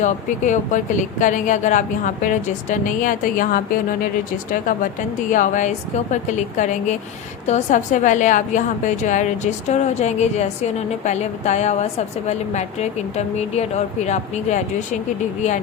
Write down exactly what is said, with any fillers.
Topic के ऊपर click करेंगे। अगर आप यहाँ पे रजिस्टर नहीं है तो यहाँ पे उन्होंने रजिस्टर का बटन दिया हुआ है, इसके ऊपर क्लिक करेंगे तो सबसे पहले आप यहाँ पे जो है रजिस्टर हो जाएंगे। जैसे उन्होंने पहले बताया हुआ, सबसे पहले मैट्रिक, इंटरमीडिएट और फिर अपनी ग्रेजुएशन की डिग्री